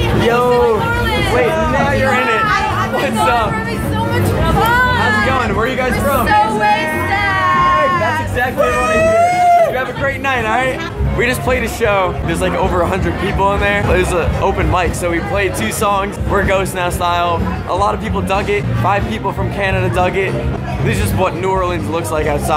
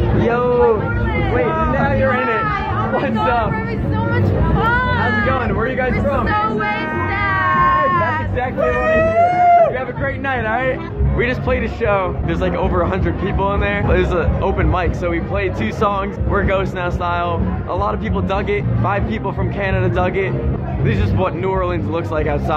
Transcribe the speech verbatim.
Yo, wait, now you're in it. What's up? How's it going? Where are you guys from? So wasted. That's exactly what I want to hear. You have a great night, alright? We just played a show. There's like over a hundred people in there. It was an open mic, so we played two songs. We're Ghost Now style. A lot of people dug it. Five people from Canada dug it. This is just what New Orleans looks like outside.